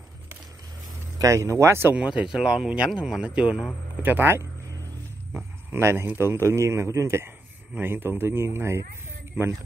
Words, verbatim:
Cây nó quá sung thì sẽ lo nuôi nhánh không mà nó chưa nó có cho tái. Này là hiện tượng tự nhiên này của chú anh chị. Này hiện tượng tự nhiên này mình